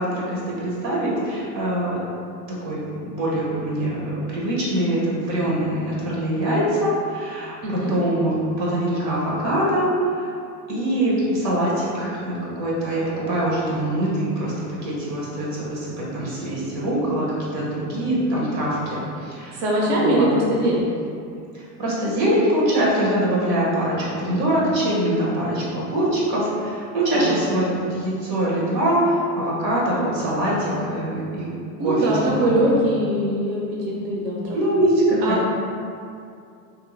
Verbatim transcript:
Завтрак, если представить, а, такой более мне, э, привычный, это варёные отварные яйца, Мгм. потом половинка авокадо и салатик, э, какой-то. Я покупаю уже там мытый просто пакет, его остаётся высыпать там съесть руккола, какие-то другие там травки. С овощами или Вот. просто зелень? Просто зелень получается, иногда добавляю парочку помидорок черри, там парочку огурчиков. Ну, чаще всего это будет яйцо или два, авокадо, вот салатик, э, и Ну кофе да, такой сделаю. лёгкий и аппетитный завтрак. Ну, видите, как бы. А